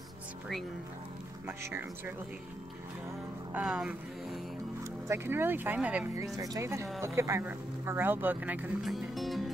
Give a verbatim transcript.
spring mushrooms, really. Um, so I couldn't really find that in my research. I even looked at my morel book and I couldn't find it.